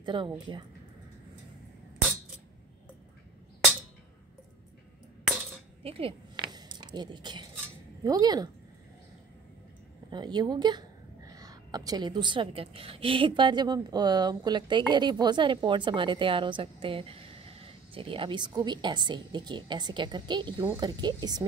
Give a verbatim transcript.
इतना हो गया। देख लिया, ये देखिए ये हो गया ना, ये हो गया। अब चलिए दूसरा भी करते हैं। एक बार जब हम हमको लगता है कि अरे बहुत सारे पॉट्स हमारे तैयार हो सकते हैं, चलिए अब इसको भी ऐसे ही देखिए, ऐसे क्या करके यूँ करके इसमें